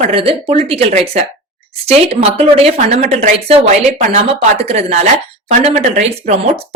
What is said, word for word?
பண்றது political rights. State மக்களுடைய fundamental rights violate பண்ணாம பாத்துக்கிறதுனால ஃபண்டமெண்டல் ரைட்ஸ் ப்ரமோட்ஸ்